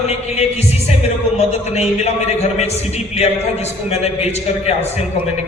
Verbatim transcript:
के लिए किसी से मेरे को मदद नहीं मिला। मेरे घर में एक सीडी प्लेयर था जिसको मैंने बेच करके आज से उनको मैंने